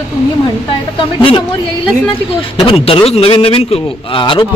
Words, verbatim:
तुम्ही म्हणताय तर कमिटी समोर येईलच ना ती गोष्ट. पण दररोज नवीन नवीन आरोप